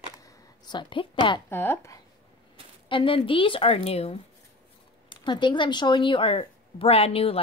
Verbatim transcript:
So I picked that up. And then these are new. The things I'm showing you are brand new. Like